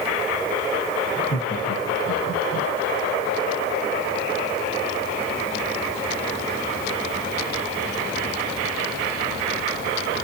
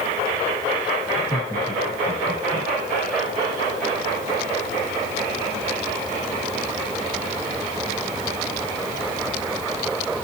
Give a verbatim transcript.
(no speech)